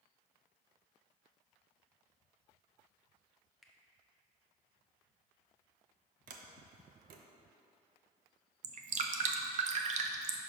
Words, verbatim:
(no speech)